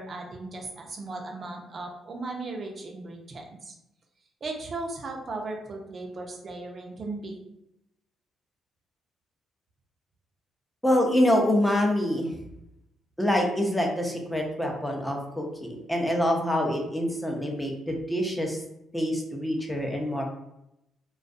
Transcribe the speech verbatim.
adding just a small amount of umami-rich ingredients. It shows how powerful flavors layering can be. Well, you know, umami like is like the secret weapon of cooking, and I love how it instantly make the dishes taste richer and more.